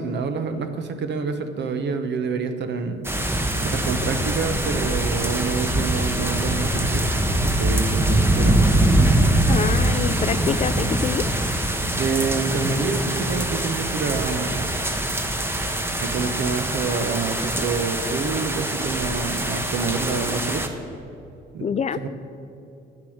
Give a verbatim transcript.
No, las, las cosas que tengo que hacer todavía, yo debería estar en estar con práctica, pero ah, ¿y prácticas de qué sigue? De enfermería, para conocimiento a centro médico, como la salud. ¿Ya?